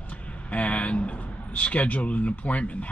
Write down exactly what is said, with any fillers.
and scheduled an appointment.